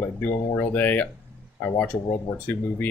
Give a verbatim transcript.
I do a Memorial Day, I watch a World War Two movie.